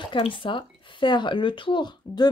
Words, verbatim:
comme ça, faire le tour de